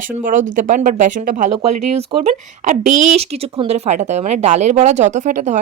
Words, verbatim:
বেসন বড়াও দিতে পারেন, বাট বেসনটা ভালো কোয়ালিটি ইউজ করবেন আর বেশ কিছুক্ষণ ধরে ফাটাতে হবে, মানে ডালের বড়া যত ফাটাতে হয়